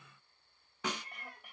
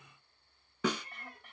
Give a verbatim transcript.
(no speech)